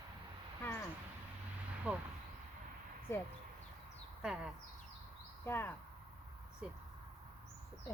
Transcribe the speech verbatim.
ห้าหกเจ็ดแปดเก้าสิบ